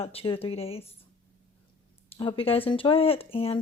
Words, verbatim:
about two to three days. I hope you guys enjoy it, and